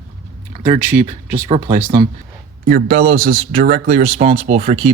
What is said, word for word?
They're cheap, just replace them. Your bellows is directly responsible for keeping